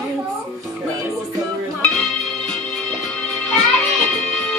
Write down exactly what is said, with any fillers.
(no speech)